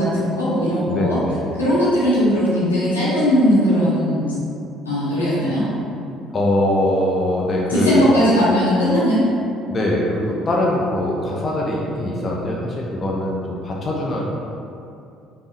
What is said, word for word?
같은 거 뭐 이런 거 네네네. 그런 것들은 좀 그럼 굉장히 짧은 그런 아 노래였나요? 어 네 그 디셈버까지 가면은 끝나는? 네. 그리고 다른 뭐 가사들이 있긴 있었는데 사실 그거는 좀 받쳐주는